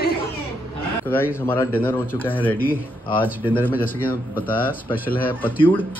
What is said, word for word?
तो गाइस हमारा डिनर हो चुका है रेडी। आज डिनर में जैसे कि बताया स्पेशल है पत्यूड़